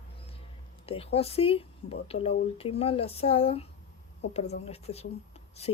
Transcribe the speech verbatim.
Dejo así, boto la última lazada, o oh, perdón, este es un